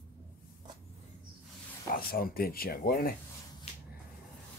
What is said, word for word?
Passar um dentinho agora, né?